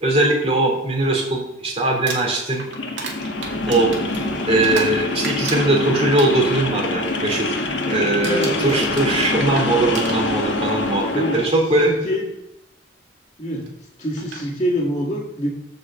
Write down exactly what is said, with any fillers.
Özellikle o Münir Özkul, işte Adile-Naşit'in o e, işte ikisinin de turşucu olduğu film vardı. Meşhur. E, turş, turş, ondan mı olur, ondan mı olur falan muhabbet de çok böyle ki. Evet, turşu sirkeyle mi olur?